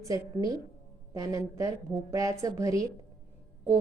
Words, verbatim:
चटणी, त्यानंतर भोपळ्याचं भरीत,